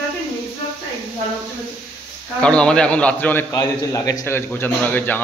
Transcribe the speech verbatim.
কারণ আমাদের এখন রাত্রে অনেক কাজ আছে, লাগেজ টাগেজ গোছানোর আগে জামা